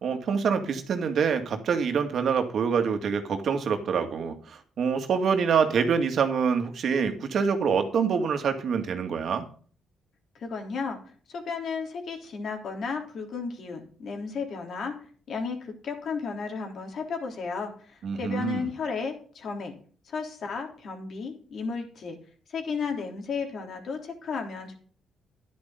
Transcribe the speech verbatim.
어 평소랑 비슷했는데 갑자기 이런 변화가 보여 가지고 되게 걱정스럽더라고. 어 소변이나 대변 이상은 혹시 구체적으로 어떤 부분을 살피면 되는 거야? 그건요, 소변은 색이 진하거나 붉은 기운, 냄새 변화, 양의 급격한 변화를 한번 살펴보세요. 대변은 음흠. 혈액, 점액, 설사, 변비, 이물질, 색이나 냄새의 변화도 체크하면